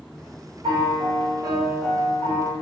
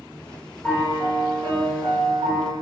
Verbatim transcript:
(no speech)